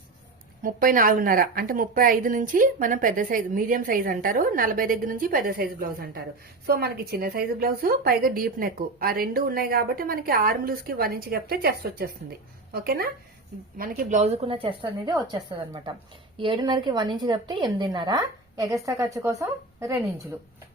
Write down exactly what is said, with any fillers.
ముప్పై నాలుగున్నర అంటే ముప్పై ఐదు నుంచి మనం పెద్ద సైజు మీడియం సైజ్ అంటారు, నలభై దగ్గర నుంచి పెద్ద సైజు బ్లౌజ్ అంటారు. సో మనకి చిన్న సైజు బ్లౌజ్ పైగా డీప్ నెక్ ఆ రెండు ఉన్నాయి కాబట్టి మనకి ఆర్మ్ లూజ్ కి వన్ ఇంచ్ కప్పితే చెస్ట్ వచ్చేస్తుంది. ఓకేనా, మనకి బ్లౌజ్ కున్న చెస్ట్ అనేది వచ్చేస్తుంది అనమాట. ఏడున్నరకి వన్ ఇంచ్ కప్పితే ఎనిమిదిన్నర, ఎగస్ట్రా ఖర్చు కోసం రెండు ఇంచులు.